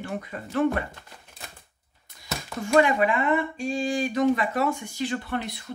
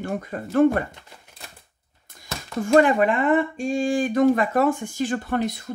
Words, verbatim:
Donc, euh, donc voilà. Voilà, voilà. Et donc vacances, si je prends les sous